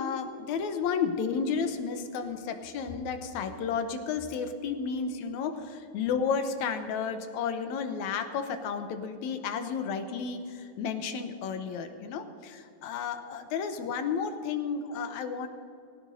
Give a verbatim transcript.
Uh, there is one dangerous misconception that psychological safety means, you know, lower standards or, you know, lack of accountability, as you rightly mentioned earlier. You know, uh, uh, there is one more thing uh, I want